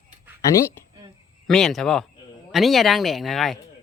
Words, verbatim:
อันนี้แม่นใช่ป่ะอันนี้ยาดังแดงนะไง